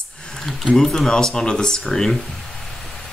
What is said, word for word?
Move the mouse onto the screen.